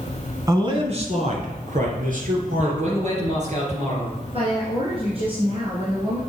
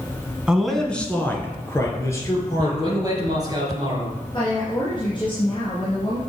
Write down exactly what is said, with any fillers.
A landslide, cried Mister Parker. I'm going away to Moscow tomorrow. But I ordered you just now when the woman...